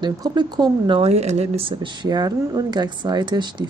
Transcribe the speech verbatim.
dem Publikum neue Erlebnisse bescheren und gleichzeitig die